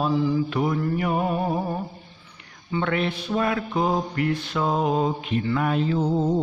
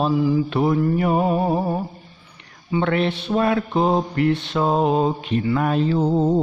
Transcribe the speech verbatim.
Donya mres warga bisa ginayu.